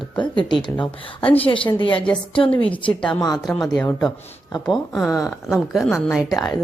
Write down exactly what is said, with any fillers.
പ്പ് കിട്ടിയിട്ടുണ്ടാവും. അതിനുശേഷം എന്ത് ചെയ്യുക, ജസ്റ്റ് ഒന്ന് വിരിച്ചിട്ടാൽ മാത്രം മതിയാവും കേട്ടോ. അപ്പോൾ നമുക്ക് നന്നായിട്ട്